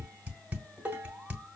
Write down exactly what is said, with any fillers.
(no speech)